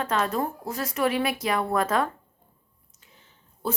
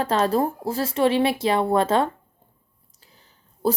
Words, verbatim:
बता दूं उस स्टोरी में क्या हुआ था। उस